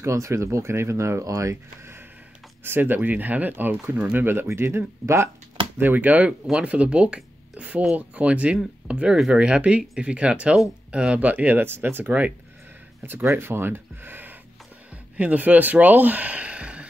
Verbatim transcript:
gone through the book, and even though I said that we didn't have it, I couldn't remember that we didn't. But there we go, one for the book, four coins in. I'm very, very happy, if you can't tell. Uh, but yeah, that's that's a great, that's a great find. In the first roll,